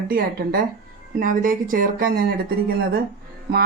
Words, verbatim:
Ready ആയിട്ടുണ്ട്. പിന്നെ അതിലേക്ക് ചേർക്കാൻ ഞാൻ എടുത്തിരിക്കുന്നത്